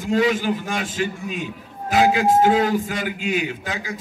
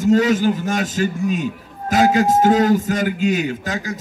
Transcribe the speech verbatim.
возможно в наши дни, так как строился Аргеев, так как